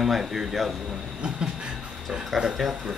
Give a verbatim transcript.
mais verde e azul, né? Trocaram até a cor.